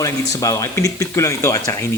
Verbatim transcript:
Lang dito sa bawang ay pinitpit ko lang ito at saka hindi